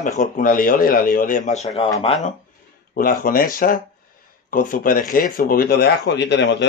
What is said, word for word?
mejor que una alioli. La alioli es más sacada a mano. Una jonesa con su perejil, su poquito de ajo. Aquí tenemos